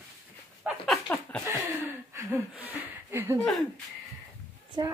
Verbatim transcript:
Ciao.